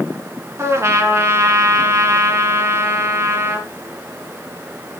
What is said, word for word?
(no speech)